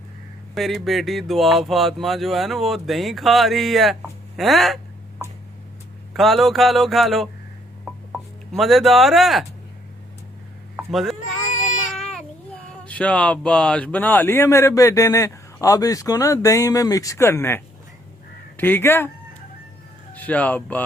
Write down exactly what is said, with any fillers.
मेरी बेटी दुआ फातिमा जो है ना वो दही खा रही है हैं? खा लो खा लो खा लो, मजेदार है। मजे शाबाश, बना ली है मेरे बेटे ने। अब इसको ना दही में मिक्स करना है, ठीक है? शाबाश।